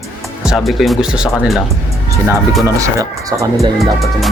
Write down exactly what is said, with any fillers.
Sabi ko yung gusto sa kanila, sinabi ko na sa, sa kanila yung dapat yung